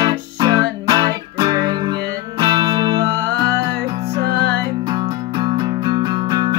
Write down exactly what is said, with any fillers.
passion might bring an end to our time.